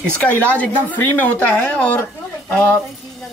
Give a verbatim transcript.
इसका इलाज एकदम फ्री में होता है और आ,